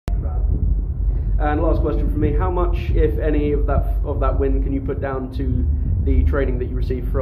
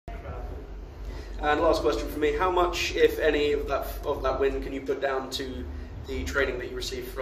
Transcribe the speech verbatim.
And last question for me, how much, if any, of that of that win can you put down to the training that you received from